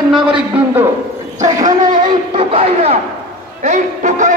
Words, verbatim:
নাগরিক বৃন্দ, যেখানে এই টোকাইরা এই টোকাই